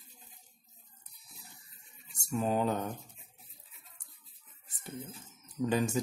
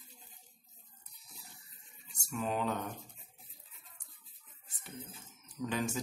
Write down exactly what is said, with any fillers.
smaller scale density